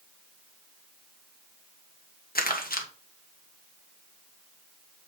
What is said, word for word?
(no speech)